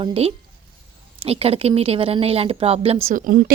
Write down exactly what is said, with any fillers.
ఇక్కడికి మీరు ఎవరైనా ఇలాంటి ప్రాబ్లమ్స్ ఉంటే